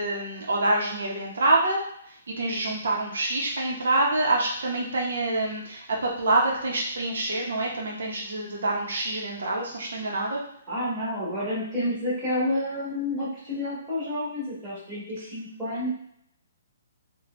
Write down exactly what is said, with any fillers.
uh, ou dar dinheiro de entrada e tens de juntar um X para a entrada. Acho que também tem a, a papelada que tens de preencher, não é? Também tens de, de dar um X de entrada, se não estou enganada. Ah, não, agora temos aquela hum, oportunidade para os jovens, até aos trinta e cinco anos.